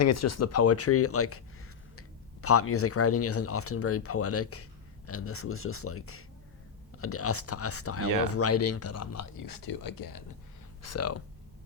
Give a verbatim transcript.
think it's just the poetry. Like, pop music writing isn't often very poetic, and this was just like a, a, st- a style yeah. of writing that I'm not used to again. So